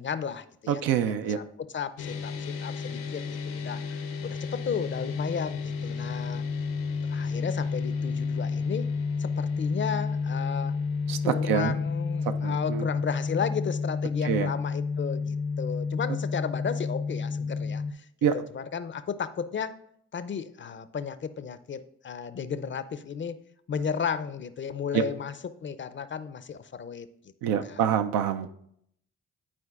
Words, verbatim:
Ringanlah gitu ya, Oke, cuman push up iya. push up, sit up sit up sedikit gitu, udah udah cepet tuh, udah lumayan gitu. Nah, akhirnya sampai di tujuh dua ini sepertinya, eee, Stuck ya? kurang, Stuck, eee, mhm. kurang berhasil lagi tuh strategi yang Oke. lama itu, gitu. Cuman Mmm. secara badan sih oke ya, seger ya, gitu. Iya. Cuman kan aku takutnya tadi, eee, penyakit-penyakit, eee, degeneratif ini menyerang gitu ya, mulai Iya. masuk nih karena kan masih overweight gitu Iya, paham kan. paham.